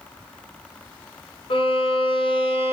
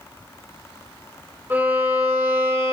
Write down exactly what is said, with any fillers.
(no speech)